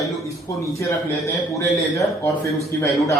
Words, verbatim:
value इसको नीचे रख लेते हैं पूरे लेजर और फिर उसकी वैल्यू